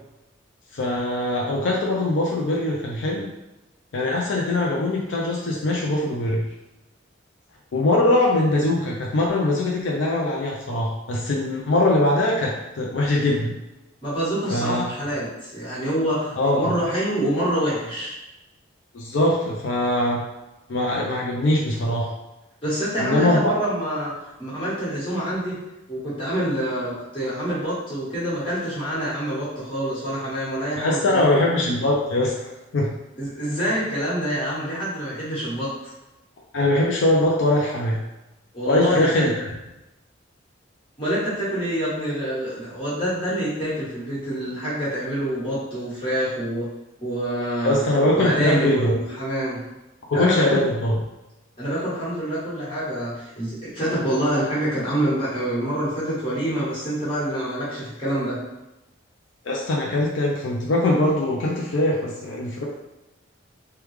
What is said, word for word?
ف وكلت برضه من بافلو برجر كان حلو. يعني احسن اتنين عجبوني بتاع جاست سماش وبافلو برجر. ومره من بازوكا، كانت مره من بازوكا دي كانت نعمل عليها بصراحه، بس المره اللي بعدها كانت وحشه جدا. ما بازوكا ف الصراحة في حالات، يعني هو اه مرة حلو ومرة وحش. بالظبط. ف ما ما عجبنيش بصراحه. بس انت يا عم اخر انما مرة ما ما عملت العزومة عندي، وكنت عامل آه، كنت عامل بط وكده، ما اكلتش معانا يا عم بط خالص ولا حمام ولا اي يا حاجة اسطى انا ما خالص. بحبش البط يا اسطى. إز- ازاي الكلام ده يا عم؟ في حد ما بيحبش البط؟ انا ما بحبش ولا البط ولا الحمام ولا والله الفراخ ال... امال انت بتاكل ايه يا ابني؟ غ- هو ده ده اللي يتاكل في البيت؟ الحاجة تعمله بط وفراخ و... و... يا اسطى انا باكل فراخ وارانب بيضاء، وحمام. ما يا باكلش باشا كل ارانب خالص. انا باكل الحمد لله كل حاجه. فاتك والله الحاجه كانت عامله امبارح- المره اللي فاتت وليمه، بس انت بقى اللي مالكش في الكلام ده. يا اسطى انا اكلت، كنت باكل برضه، اكلت فراخ بس يعني الفراخ